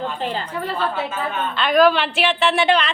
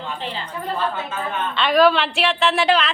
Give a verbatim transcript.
అగో మంచిగా వస్తుందంటే